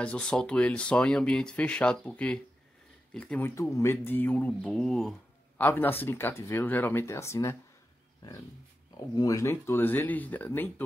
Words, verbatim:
Mas eu solto ele só em ambiente fechado, porque ele tem muito medo de urubu. Ave nascida em cativeiro geralmente é assim, né? É, algumas, nem todas. Ele nem todas.